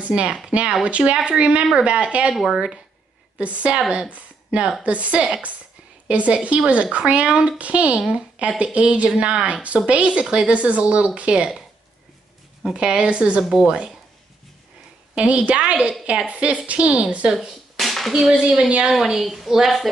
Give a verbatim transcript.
neck. Now, what you have to remember about Edward the seventh, no, the sixth, is that he was a crowned king at the age of nine. So basically, this is a little kid. Okay, this is a boy. And he died at, at fifteen, so he, he was even young when he left the